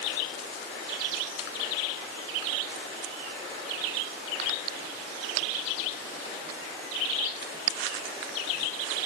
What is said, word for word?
(no speech)